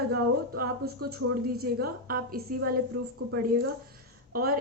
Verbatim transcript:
लगा हो तो आप उसको छोड़ दीजिएगा, आप इसी वाले प्रूफ को पढ़िएगा और